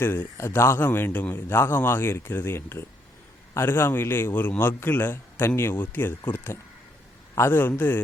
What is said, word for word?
கேட்டது, தாகம் வேண்டும், தாகமாக இருக்கிறது என்று. அருகாமையிலே ஒரு மக்கில் தண்ணியை ஊற்றி அது கொடுத்தேன். அது வந்து